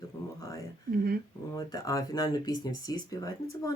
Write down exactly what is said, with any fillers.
допомагає. Угу. От, а фінальну пісню всі співають. Ну, це було